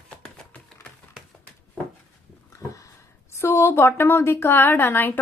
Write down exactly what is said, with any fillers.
So bottom of the card, a Knight